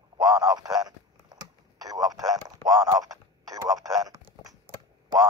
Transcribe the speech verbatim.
one of ten, two of ten, one of two of ten, one